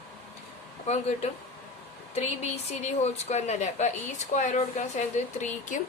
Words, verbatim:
അപ്പം കിട്ടും three B C D whole square എന്നല്ലേ. അപ്പം ഈ സ്ക്വയർ കൊടുക്കുന്ന സമയത്ത് ത്രീക്കും